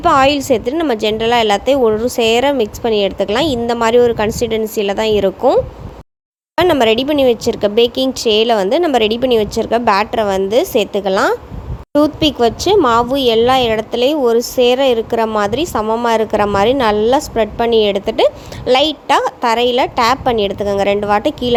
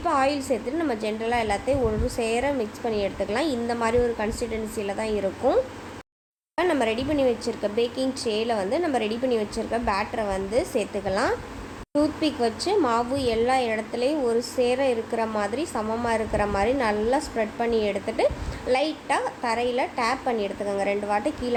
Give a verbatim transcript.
இப்போ ஆயில் சேர்த்துட்டு நம்ம ஜென்ரலாக எல்லாத்தையும் ஒரு சேர மிக்ஸ் பண்ணி எடுத்துக்கலாம். இந்த மாதிரி ஒரு கன்சிஸ்டன்சியில் தான் இருக்கும். நம்ம ரெடி பண்ணி வச்சுருக்க பேக்கிங் ட்ரேயில் வந்து நம்ம ரெடி பண்ணி வச்சுருக்க பேட்டரை வந்து சேர்த்துக்கலாம். டூத்பிக் வச்சு மாவு எல்லா இடத்துலையும் ஒரு சேர இருக்கிற மாதிரி சமமாக இருக்கிற மாதிரி நல்லா ஸ்ப்ரெட் பண்ணி எடுத்துகிட்டு லைட்டாக தரையில் டேப் பண்ணி எடுத்துக்கோங்க. ரெண்டு வாட்டி கீழே